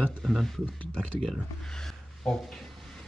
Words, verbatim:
that and then put it back together. Och